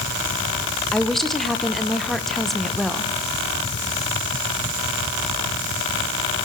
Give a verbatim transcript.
I wish it to happen, and my heart tells me it will.